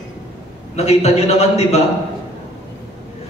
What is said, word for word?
Nakita nyo naman, di ba?